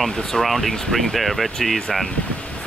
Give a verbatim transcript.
from the surrounding spring there, veggies and